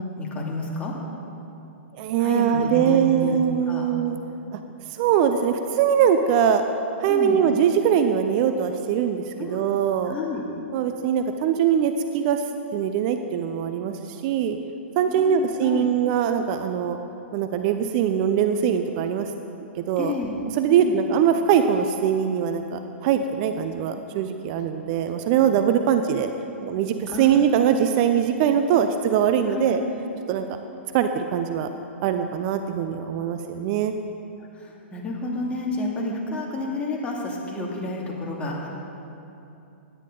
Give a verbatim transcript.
何かありますか？ええ、早く寝れない理由とか。で、あ、そうですね、普通になんか、早めに、うん。ま、じゅうじぐらいには寝ようとはしてるんですけど、あ、はい。ま、別になんか単純に寝つきがすって寝れないっていうのもありますし、単純になんか睡はい。眠がなんかあの、ま、なんかレム睡眠、ノンレム睡眠とかありますけえど、え。それで言うとなんかあんま深い方の睡眠にはなんか入れてない感じは正直あるので、ま、それのダブルパンチで、なんかみじか睡眠時あ。間が実際短いのと質が悪いので、ちょっとなんか疲れてる感じはあるのかなっていう風には思いますよね。なるほどね。じゃ、やっぱり深く眠れれば朝すっきり起きられるところが